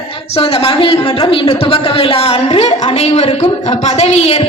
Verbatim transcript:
so அந்த மகளிர் மன்றம் இன்று துவக்க விழா அன்று அனைவருக்கும் பதவி ஏற்பு